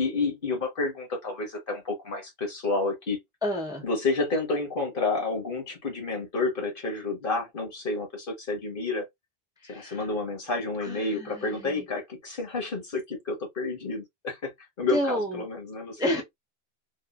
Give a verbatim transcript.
E e uma pergunta talvez até um pouco mais pessoal aqui, Hã. você já tentou encontrar algum tipo de mentor para te ajudar? Não sei, uma pessoa que você admira, sei lá, você manda uma mensagem ou um e-mail para perguntar: "Ei Ai. cara, que que você acha disso aqui? Porque eu estou perdido". No meu caso pelo Então menos, né, não sei.